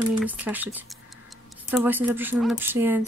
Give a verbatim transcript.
mnie nie straszyć. Został właśnie zaproszony na przyjęcie.